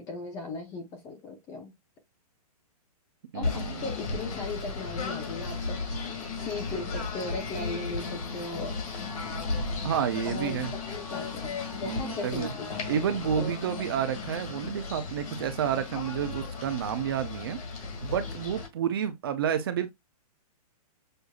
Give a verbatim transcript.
Theatre में जाना ही पसंद करती हूँ। और अब तो इतनी सारी टेक्नोलॉजी आ गई है, आप सब सीट ले सकते हो, रेक्लाइन ले सकते हो। हाँ ये भी है, इवन वो भी तो अभी आ रखा है, वो नहीं देखा आपने, कुछ ऐसा आ रखा है, मुझे उसका नाम याद नहीं है, बट वो पूरी अबला ऐसे अभी